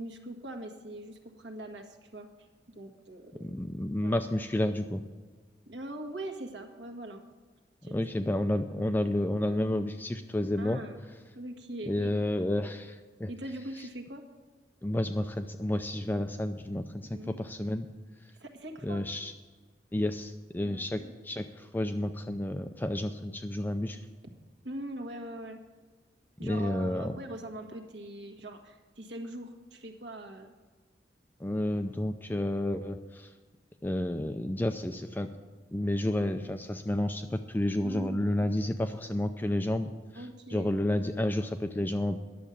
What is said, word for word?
muscle ou quoi, mais c'est juste pour prendre la masse, tu vois. Donc, euh, Masse voilà. musculaire du coup. Euh, ouais, c'est ça, ouais, voilà. Je dirais ça. Ok, ben on a, on a le, on a le même objectif, toi et moi. Ah, ok. Et euh, Et toi, du coup, tu fais quoi? moi, je m'entraîne, moi aussi, je vais à la salle, je m'entraîne cinq fois par semaine. Cin- Cinq fois? Euh, ch- yes, euh, chaque, chaque fois, je m'entraîne, euh, enfin, j'entraîne chaque jour un muscle. Hmm, ouais, ouais, ouais. Genre, Et euh, à euh, quoi ils ressemblent un peu tes, genre, tes cinq jours? Tu fais quoi? euh euh, donc, euh, euh, déjà, c'est, c'est, enfin, mes jours, euh, enfin, ça se mélange, c'est pas tous les jours. Genre, Hmm, le lundi, c'est pas forcément que les jambes. ok. Genre, le lundi, un jour, ça peut être les jambes,